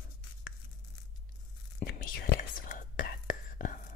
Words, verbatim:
nämlich würde es wohl как